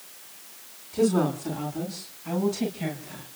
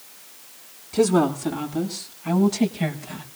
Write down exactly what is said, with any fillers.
"'Tis well," said Athos, "I will take care of that."